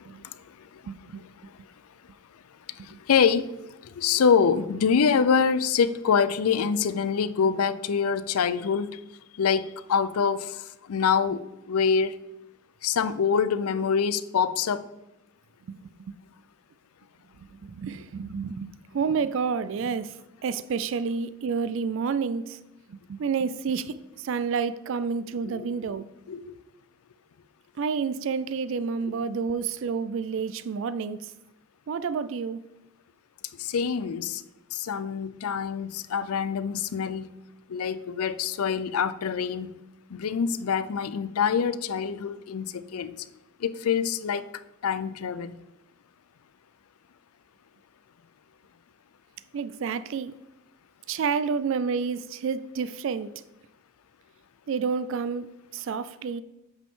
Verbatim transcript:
Hey, so do you ever sit quietly and suddenly go back to your childhood, like out of now where some old memories pops up? Oh my god, yes, especially early mornings when I see sunlight coming through the window. I instantly remember those slow village mornings. What about you? Seems sometimes a random smell like wet soil after rain brings back my entire childhood in seconds. It feels like time travel. Exactly. Childhood memories hit different. They don't come softly.